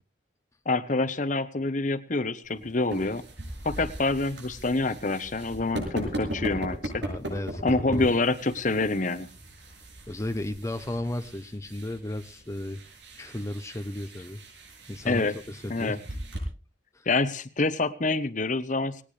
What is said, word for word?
Arkadaşlarla haftada bir yapıyoruz. Çok güzel oluyor. Fakat bazen hırslanıyor arkadaşlar. O zaman tadı kaçıyor maalesef. Ha, ne yazık Ama ki. hobi olarak çok severim yani. Özellikle iddia falan varsa işin içinde biraz e, küfürler uçabiliyor tabii. İnsanlar Evet, çok hissetmiyor. evet. Yani stres atmaya gidiyoruz ama